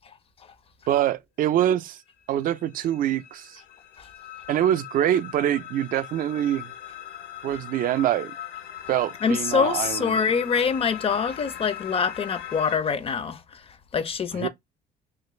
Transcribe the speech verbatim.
But it was I was there for two weeks and it was great, but it you definitely towards the end I felt I'm being so on an island. sorry, Ray. My dog is like lapping up water right now. Like she's never